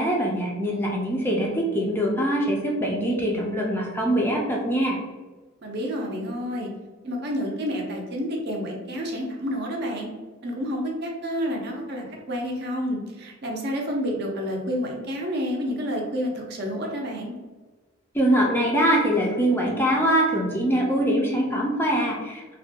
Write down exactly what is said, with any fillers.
Thế bạn nha, nhìn lại những gì đã tiết kiệm được á, sẽ giúp bạn duy trì động lực mà không bị áp lực nha. Mình biết rồi bạn ơi, nhưng mà có những cái mẹo tài chính đi kèm quảng cáo sản phẩm nữa đó bạn. Mình cũng không biết chắc á, là nó có là khách quan hay không. Làm sao để phân biệt được là lời khuyên quảng cáo nè với những cái lời khuyên mà thực sự hữu ích đó bạn? Trường hợp này đó thì lời khuyên quảng cáo á, thường chỉ nêu ưu điểm sản phẩm thôi à,